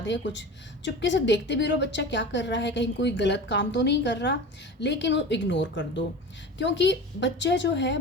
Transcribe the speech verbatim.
है कुछ, चुपके से देखते भी रहो बच्चा क्या कर रहा है, कहीं कोई गलत काम तो नहीं कर रहा, लेकिन वो इग्नोर कर दो, क्योंकि बच्चा जो है